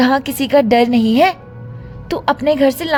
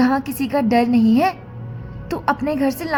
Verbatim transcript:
यहाँ किसी का डर नहीं है। तू अपने घर से